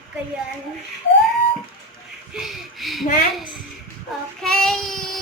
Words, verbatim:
Ko yun. Next. Okay.